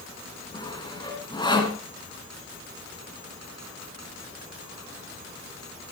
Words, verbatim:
(no speech)